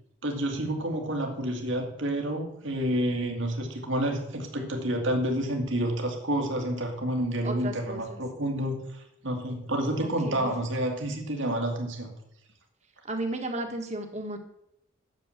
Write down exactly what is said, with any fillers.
Pues yo sigo como con la curiosidad, pero eh, no sé, estoy como a la expectativa tal vez de sentir otras cosas, entrar como en un diálogo Otras interno más cosas. profundo. No sé, por eso te Ok. contaba, no sé, a ti sí te llama la atención. A mí me llama la atención un montón